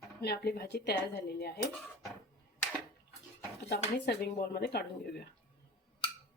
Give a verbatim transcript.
आणि आपली भाजी तयार झालेली आहे. आता आपण हे सर्विंग बाउलमध्ये काढून घेऊया.